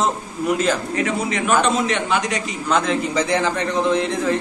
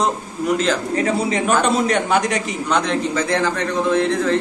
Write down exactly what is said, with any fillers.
মুন্ডিয়া, এটা মুন্ডিয়া, নটটা মুন্ডিয়া, মাদিটা কিং, মাদিটা কিং ভাই। দেন আপনি একটা কথা